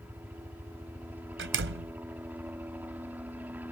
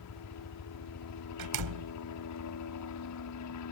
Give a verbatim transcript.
(no speech)